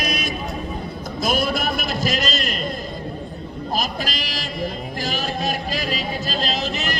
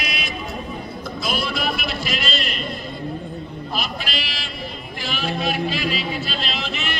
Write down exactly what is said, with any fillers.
ਦੋ ਦੰਦ ਬਥੇਰੇ ਆਪਣੇ ਤਿਆਰ ਕਰਕੇ ਰਿੰਗ 'ਚ ਲਿਆਓ ਜੀ।